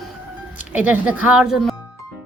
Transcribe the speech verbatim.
এটার সাথে খাওয়ার জন্য